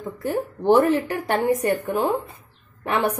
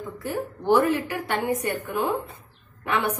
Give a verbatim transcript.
ஒரு லிட்டர் தண்ணி சேர்க்கணும். நாம